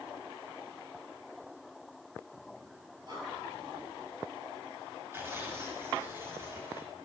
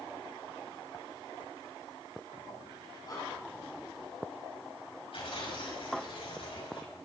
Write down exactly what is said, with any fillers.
(no speech)